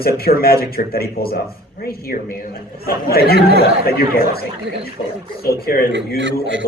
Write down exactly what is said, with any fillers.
It's a pure magic trick that he pulls off. Right here, man. That you pull. That you pull. So Karen, you